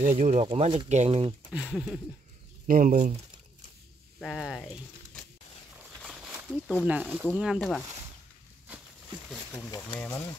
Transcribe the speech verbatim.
เนี่ยอยู่ดอกประมาณจะแกงหนึ่งเนี่ยเบิ้งได้นี่ตุ่มน่ะตุ่มงามเท่าไหร่ตุ่มดอกแม่มัน